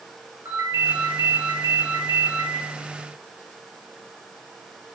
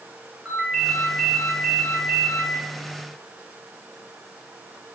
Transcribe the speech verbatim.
(no speech)